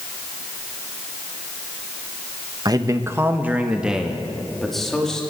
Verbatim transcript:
I had been calm during the day, but so